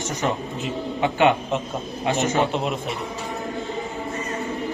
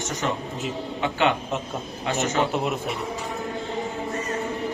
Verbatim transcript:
আটশোশো জি পাক্কা পাক্কা। আটশোশো কত বড় সাইজ?